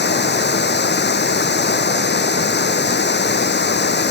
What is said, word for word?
(no speech)